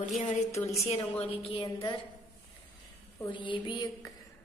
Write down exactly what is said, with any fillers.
और ये हमारी तुलसी है रंगोली के अंदर, और ये भी एक